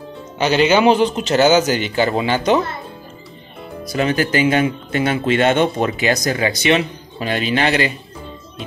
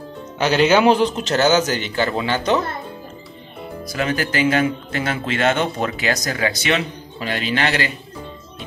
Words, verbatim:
Agregamos dos cucharadas de bicarbonato. Solamente tengan, tengan cuidado porque hace reacción con el vinagre.